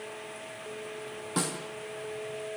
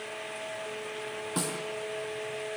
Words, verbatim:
(no speech)